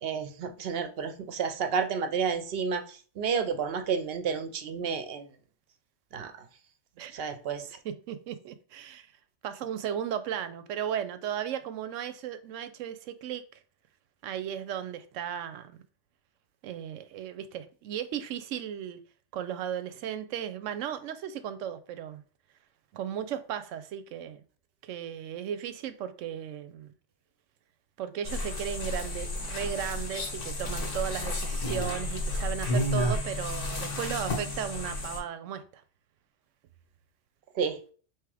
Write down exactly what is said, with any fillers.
eh, obtener, o sea, sacarte materia de encima. Medio que por más que inventen un chisme, en, nada, ya después... Sí. Pasó a un segundo plano, pero bueno, todavía como no ha hecho, no ha hecho ese clic, ahí es donde está, eh, eh, ¿viste? Y es difícil con los adolescentes, bueno, no, no sé si con todos, pero con muchos pasa así que, que es difícil porque, porque ellos se creen grandes, re grandes y que toman todas las decisiones y que saben hacer todo, pero después los afecta una pavada como esta. Sí.